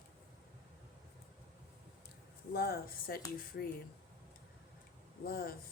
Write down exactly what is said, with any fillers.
Love set you free. Love